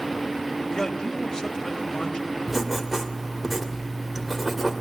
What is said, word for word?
Ya bir olsa tabii